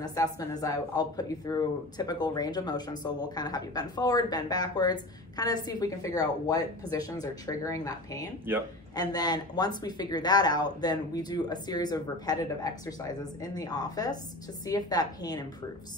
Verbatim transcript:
Assessment is I, I'll put you through typical range of motion. So we'll kind of have you bend forward, bend backwards, kind of see if we can figure out what positions are triggering that pain. Yep. And then once we figure that out, then we do a series of repetitive exercises in the office to see if that pain improves.